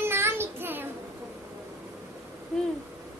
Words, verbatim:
नाम लिखना है। हम्म